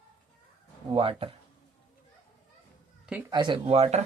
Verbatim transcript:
water, ठीक, ऐसे water